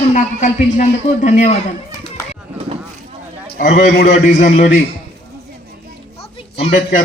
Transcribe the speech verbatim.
నాకు కల్పించినందుకు ధన్యవాదాలు. అరవై మూడవ డివిజన్లోని అంబేద్కర్